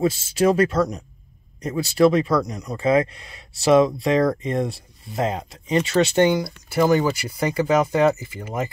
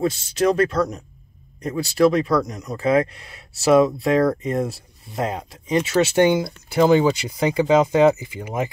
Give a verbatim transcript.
would still be pertinent. It would still be pertinent, okay? So there is that. Interesting. Tell me what you think about that. If you like